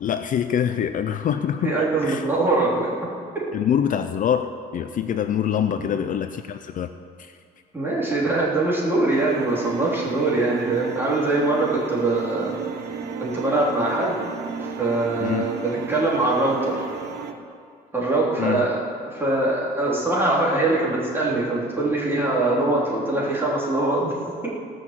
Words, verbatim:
لا، في كده بيبقى جوه في النور. ايكون بتنور ولا إيه؟ النور بتاع الزرار بيبقى فيه كده نور لمبه كده بيقول لك فيه كام سيجاره. ماشي، ده ده مش نور يعني، ما صنفش نور يعني، فاهم؟ عامل زي مرة كنت ب... كنت بلعب مع حد، امم. فبنتكلم مع الراوتر، فالراوتر ف... امم. فالصراحة هي اللي كانت بتسألني، فبتقول لي فيها نقط، قلت لها في خمس نقط.